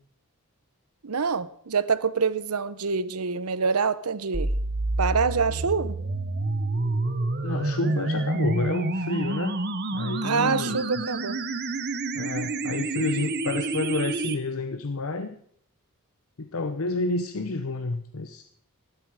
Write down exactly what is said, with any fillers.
Não, já está com previsão de, de melhorar, até de parar já a chuva? Não, a chuva já acabou, agora é o frio, né? Ah, a Aí, chuva acabou. é, aí o friozinho parece que vai durar esse mês ainda de maio e talvez no início de junho. Mas